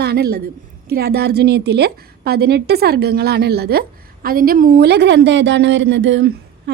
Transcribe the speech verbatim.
ആണുള്ളത്. കിരാതാർജുനീയത്തിൽ പതിനെട്ട് സർഗങ്ങളാണുള്ളത്. അതിൻ്റെ മൂലഗ്രന്ഥം ഏതാണ് വരുന്നത്?